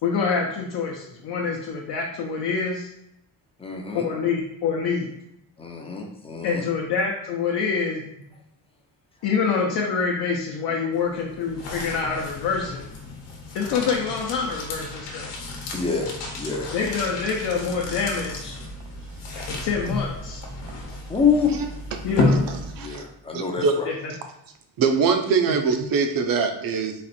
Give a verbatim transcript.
we're gonna have two choices. One is to adapt to what is, mm-hmm. or leave, or leave. Mm-hmm. Mm-hmm. And to adapt to what is, even on a temporary basis, while you're working through figuring out how to reverse it, it's gonna take a long time to reverse this stuff. Yeah, yeah. They've done, they've done more damage in ten months. Ooh. You know. Yeah, I know that's right. The one thing I will say to that is,